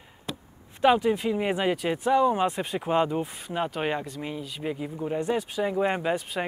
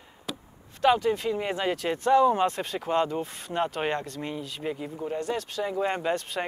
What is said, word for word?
W tamtym filmie znajdziecie całą masę przykładów na to, jak zmienić biegi w górę ze sprzęgłem, bez sprzęgła.